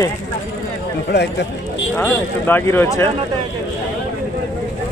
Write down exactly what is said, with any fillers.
হ্যাঁ একটু দাগি রয়েছে।